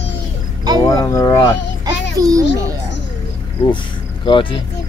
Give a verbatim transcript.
The one on the right. A female. Oof, Carty.